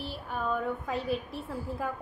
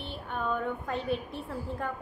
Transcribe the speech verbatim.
और five eighty something का